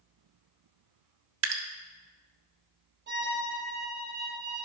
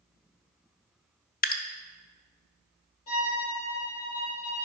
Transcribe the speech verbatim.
(no speech)